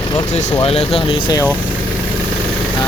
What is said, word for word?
รถสวยๆเลยเครื่องดีเซล